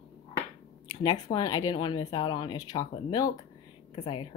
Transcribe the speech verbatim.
Next one I didn't want to miss out on is chocolate milk, because I had